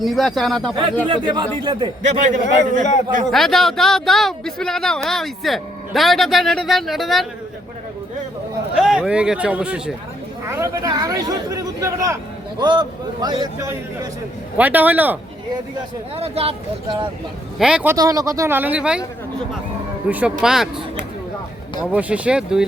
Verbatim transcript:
নিবা চানা তা দিলে দেবা দিলে দে দে ভাই দে ভাই হ্যাঁ দাও দাও দাও বিসমিল্লাহ দাও হ্যাঁ হইছে দাও এটা দেন এটা দেন এটা দেন হয়ে গেছে অবশেষে আরে বেটা আড়াইশো করে গুতলে বেটা ও ভাই একটা এদিকে আসেন কয়টা হলো এদিকে আসেন আরে যা হ্যাঁ কত হলো কত হলো আলমগীর ভাই দুইশো পাঁচ অবশেষে দুই